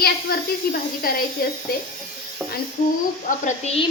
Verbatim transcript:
गॅसवरतीच ही भाजी करायची असते आणि खूप अप्रतिम